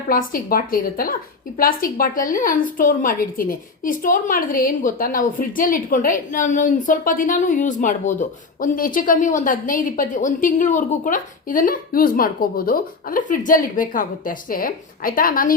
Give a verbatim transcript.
Plastic bottle ಇರುತ್ತಲ್ಲ, ಈ plastic ಬಾಟ್ಲಲ್ಲಿ ನಾನು ಸ್ಟೋರ್ ಮಾಡಿಡ್ತೀನಿ. ಈ ಸ್ಟೋರ್ ಮಾಡಿದ್ರೆ ಏನು ಗೊತ್ತಾ, ನಾವು ಫ್ರಿಡ್ಜಲ್ಲಿ ಇಟ್ಕೊಂಡ್ರೆ ನಾನು ಸ್ವಲ್ಪ ದಿನಾನೂ ಯೂಸ್ ಮಾಡ್ಬೋದು. ಒಂದು ಹೆಚ್ಚು ಕಮ್ಮಿ ಒಂದು ಹದಿನೈದು ಇಪ್ಪತ್ತು ಒಂದು ತಿಂಗಳವರೆಗೂ ಕೂಡ ಇದನ್ನು ಯೂಸ್ ಮಾಡ್ಕೋಬೋದು. ಅಂದರೆ ಫ್ರಿಡ್ಜಲ್ಲಿ ಇಡಬೇಕಾಗುತ್ತೆ ಅಷ್ಟೇ, ಆಯಿತಾ. ನಾನು